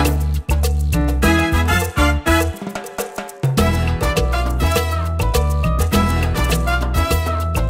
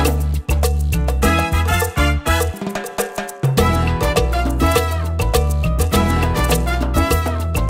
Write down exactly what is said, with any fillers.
(no speech)